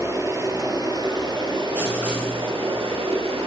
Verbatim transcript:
(no speech)